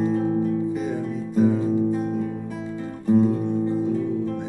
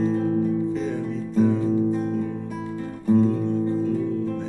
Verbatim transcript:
(no speech)